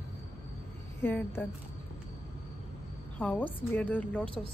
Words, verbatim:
Here the house where there are lots of